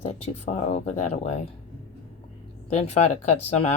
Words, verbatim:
Is that too far over that away? Then try to cut some out.